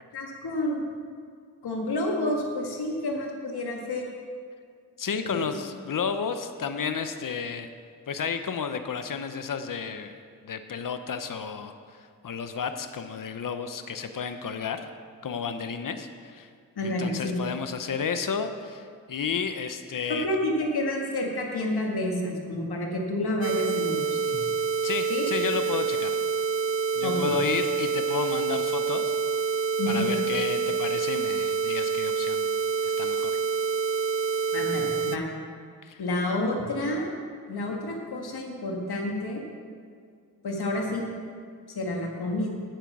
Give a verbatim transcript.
¿Estás con, con globos? Pues sí, ¿qué más pudiera hacer? Sí, con los globos también, este, pues hay como decoraciones de esas de, de pelotas o, o los bats como de globos que se pueden colgar como banderines. Ándale, Entonces sí. podemos hacer eso y ¿Dónde a ti este, te quedan cerca tiendas de esas, como para que tú la vayas y busques? sí, sí, yo ¿Sí? lo puedo checar. Yo Ok. puedo ir y te puedo mandar fotos para ver Ujú. qué te parece y me digas qué opción está mejor. Ándale, va. La otra, la otra cosa importante, pues ahora sí, será la comida.